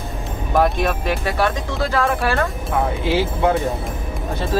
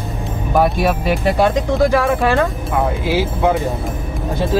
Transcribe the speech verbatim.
बाकी अब देखते हैं। कार्तिक तू तो जा रखा है ना? हाँ एक बार जाना। अच्छा तू